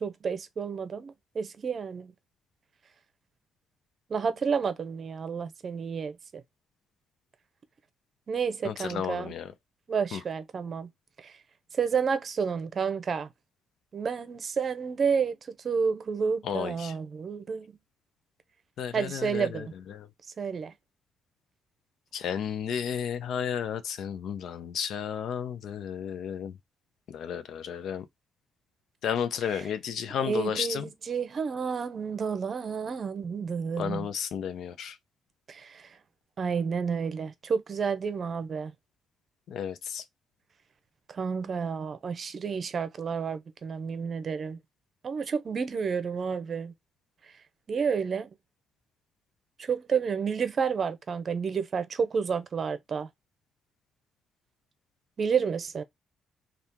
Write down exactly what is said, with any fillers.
Çok da eski olmadı ama eski yani. La hatırlamadın mı ya? Allah seni iyi etsin. Neyse kanka. Hatırlamadım ya. Hı. Boş ver tamam. Sezen Aksu'nun kanka. Ben sende tutuklu Oy. kaldım. Hadi söyle bunu. Söyle. Kendi hayatımdan çaldım. Dararararım. Devamını hatırlamıyorum. Yedi cihan dolaştım. Yedi cihan dolandım. Bana mısın demiyor. Aynen öyle. Çok güzel değil mi abi? Evet. Kanka ya aşırı iyi şarkılar var bu dönem yemin ederim. Ama çok bilmiyorum abi. Niye öyle? Çok da bilmiyorum. Nilüfer var kanka. Nilüfer çok uzaklarda. Bilir misin?